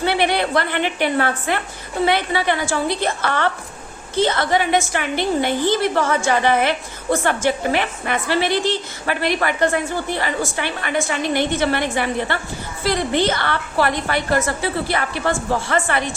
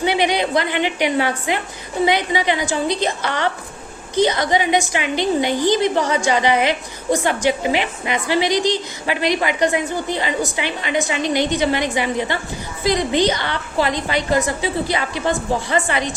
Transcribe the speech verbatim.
में मेरे एक सौ दस मार्क्स हैं। तो मैं इतना कहना चाहूँगी कि आप कि अगर अंडरस्टैंडिंग नहीं भी बहुत ज़्यादा है उस सब्जेक्ट में, मैथ्स में मेरी थी बट मेरी पार्टिकल साइंस में उतनी उस टाइम अंडरस्टैंडिंग नहीं थी जब मैंने एग्जाम दिया था, फिर भी आप क्वालिफाई कर सकते हो क्योंकि आपके पास बहुत सारी